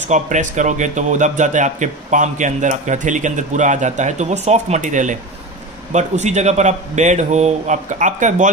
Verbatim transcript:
इसको आप प्रेस करोगे तो वो दब जाता है आपके पाम के अंदर, आपके हथेली के अंदर पूरा आ जाता है, तो वो सॉफ्ट मटेरियल है। बट उसी जगह पर आप बेड हो, आपका आपका बॉल